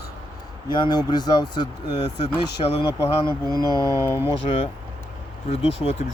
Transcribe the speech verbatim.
Я не обрізав це, це днище, але воно погано, бо воно може придушувати бджоли.